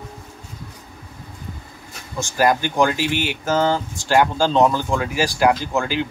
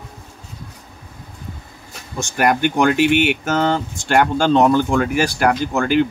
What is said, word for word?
और स्ट्रैप की क्वालिटी भी एक तो स्ट्रैप होंदा नॉर्मल क्वालिटी का, स्ट्रैप की क्वालिटी भी